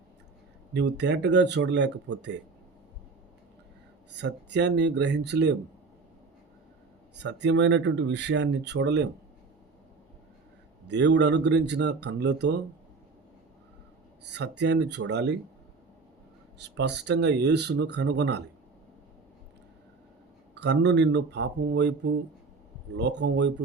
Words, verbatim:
నీవు తేటగా చూడలేకపోతే సత్యాన్ని గ్రహించలేము, సత్యమైనటువంటి విషయాన్ని చూడలేము. దేవుడు అనుగ్రహించిన కన్నులతో సత్యాన్ని చూడాలి, స్పష్టంగా యేసును కనుగొనాలి. కన్ను నిన్ను పాపం వైపు, లోకం వైపు